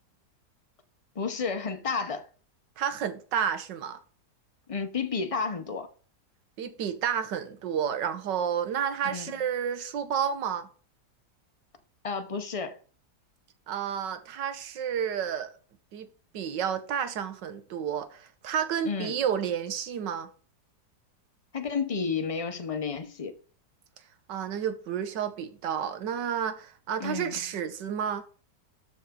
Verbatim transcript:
不是很大的，它很大是吗？嗯，比笔大很多。比笔大很多，然后那它嗯，是书包吗？呃，不是，呃，它是比笔要大上很多，它跟笔嗯，有联系吗？它跟笔没有什么联系。啊，那就不是削笔刀。那啊，它是嗯，尺子吗？